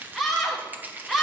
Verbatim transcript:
(no speech)